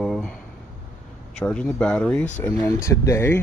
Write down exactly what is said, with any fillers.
charging the batteries, and then today